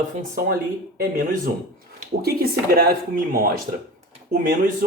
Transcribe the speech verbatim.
A função ali é menos um. O que que esse gráfico me mostra? O menos um